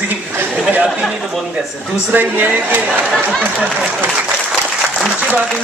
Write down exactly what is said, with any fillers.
आती नहीं तो बोलूँ कैसे। दूसरा ये है कि दूसरी बात